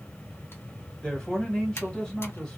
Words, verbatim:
Therefore an angel does not